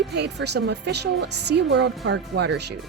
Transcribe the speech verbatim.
paid for some official SeaWorld Park water shoes.